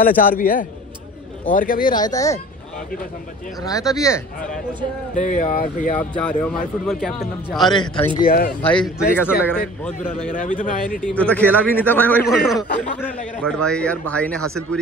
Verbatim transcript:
अचार भी है और क्या भैया रायता है? बाकी बस हम बचे हैं। रायता भी है? अरे यार भैया आप जा रहे हो हमारे फुटबॉल कैप्टन अब जा। अरे थैंक यू यार भाई, तुझे कैसा लग रहा है? बहुत बुरा लग रहा है, अभी तो मैं आया नहीं टीम में, तो खेला भी नहीं था मैं वही बोल रहा हूँ। बट भाई यार भाई ने हासिल पूरी